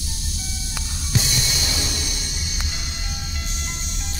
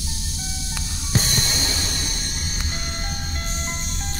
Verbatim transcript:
(no speech)